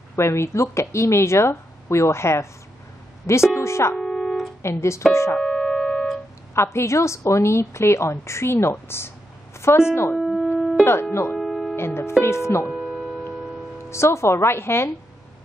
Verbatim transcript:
when we look at E major, we will have these two sharp and these two sharp. Arpeggios only play on three notes: first note, third note, and the fifth note. So for right hand,